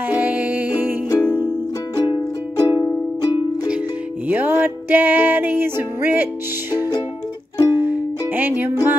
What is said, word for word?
Your daddy's rich and your mom